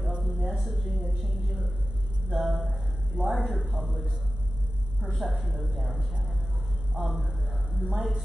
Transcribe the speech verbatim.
of the messaging and changing the larger public's perception of downtown. Um, Mike